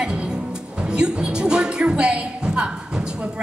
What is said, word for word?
You need to work your way up to a